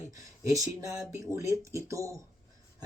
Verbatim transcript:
Eh sinabi ulit ito.